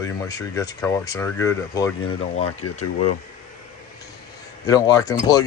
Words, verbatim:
You make sure you got your coax in there good. That plug-in, it don't like it too well. It don't like them plug